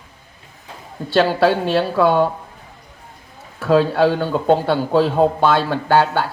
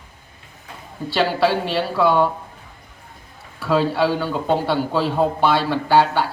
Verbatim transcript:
chân tới miếng có khơi ơi nông cọp bông thằng quay hộp bài mình đang đã